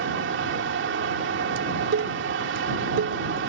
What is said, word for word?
(no speech)